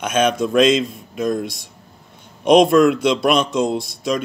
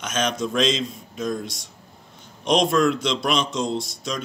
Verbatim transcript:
I have the Raiders over the Broncos thirty.